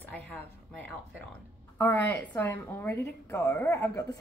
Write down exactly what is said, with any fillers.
I have my outfit on. Alright, so I'm all ready to go. I've got this